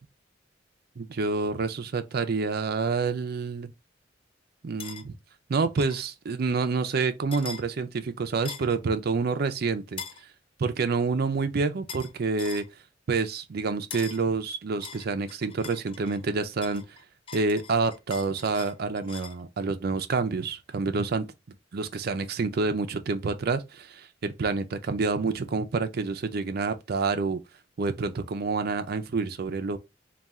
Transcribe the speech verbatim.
Yo resucitaría al... mm, no, pues no, no sé como nombre científico, ¿sabes? Pero de pronto uno reciente. ¿Por qué no uno muy viejo? Porque, pues, digamos que los, los que se han extinto recientemente ya están eh, adaptados a, a la nueva, a los nuevos cambios. En cambio, los, ant- los que se han extinto de mucho tiempo atrás, el planeta ha cambiado mucho como para que ellos se lleguen a adaptar o, o de pronto cómo van a, a influir sobre lo